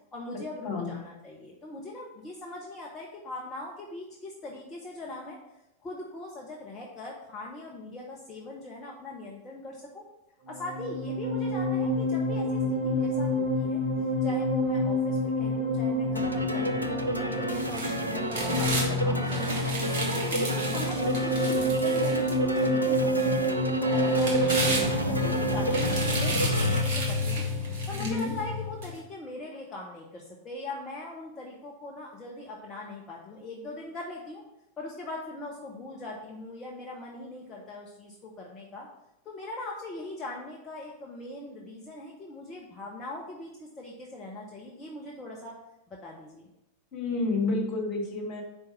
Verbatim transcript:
और मुझे अब रुक अच्छा। जाना चाहिए। तो मुझे ना ये समझ नहीं आता है कि भावनाओं के बीच किस तरीके से जो ना मैं खुद को सजग रहकर खाने और मीडिया का सेवन जो है ना अपना नियंत्रण कर सकूँ। और साथ ही ये भी मुझे जानना है कि जब भी ऐसी स्थिति मेरे साथ होती है, चाहे वो मैं ऑफ़िस में कह लूँ, चाहे मैं घर पर कह लूँ, या फिर मेरे टॉपिक के घर पर बात कर रहा हूँ, तो मुझे ना समझ में नहीं आता कि कई बारी किस तरीके से मैं खाना खाती हूँ या फिर जाते हैं मुझे चीज़ें करती हूँ, तो मुझे लगता है कि वो तरीके मेरे लिए काम नहीं कर सकते, या मैं उन तरीकों को ना जल्दी अपना नहीं पाती हूँ। एक दो दिन कर लेती हूँ, पर उसके बाद फिर मैं उसको भूल जाती हूँ या मेरा मन ही नहीं करता है उस चीज़ को करने का। तो मेरा ना आपसे यही जानने का एक मेन रीज़न है कि मुझे भावनाओं के बीच किस तरीके से रहना चाहिए, ये मुझे थोड़ा-सा बता दीजिए। हुँ, बिल्कुल देखिए मैं